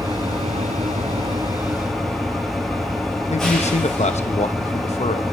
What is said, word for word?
Maybe you've seen the classic walk if you prefer it.